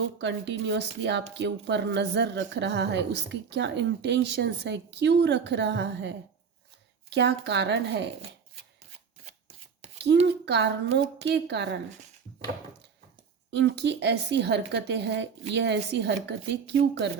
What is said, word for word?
continuously आपके ऊपर नज़र रख रहा है, उसके क्या इंटेंशंस है, क्यों रख रहा है, क्या कारण है, किन कारणों के कारण इनकी ऐसी हरकतें हैं, ये ऐसी हरकतें क्यों कर